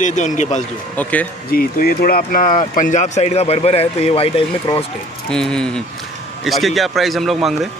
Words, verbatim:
देते हैं उनके पास जो। ओके जी, तो ये थोड़ा अपना पंजाब साइड का बर्बर है, तो ये वाइट आइज में क्रॉस्ड है। इसके क्या प्राइस हम लोग मांग रहे हैं?